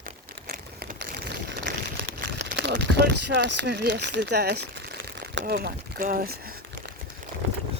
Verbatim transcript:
Oh, contrast from yesterday. Oh my god.